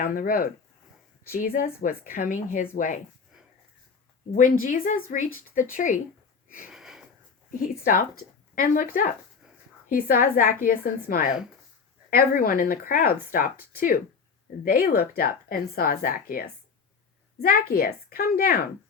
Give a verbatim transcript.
down the road. Jesus was coming his way. When Jesus reached the tree, he stopped and looked up. He saw Zacchaeus and smiled. Everyone in the crowd stopped too. They looked up and saw Zacchaeus. "Zacchaeus, come down.